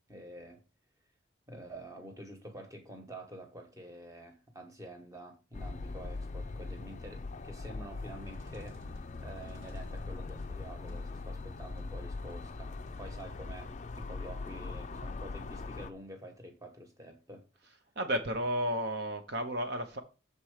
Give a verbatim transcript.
e eh, ho avuto giusto qualche contatto da qualche azienda in ambito export, quelle mi inter- che sembrano finalmente eh, inerenti a quello che studiavo, adesso sto aspettando un po' risposta. Poi sai com'è, questi colloqui sono un po' tempistiche lunghe, fai tre quattro step. Vabbè, però, cavolo, alla fa-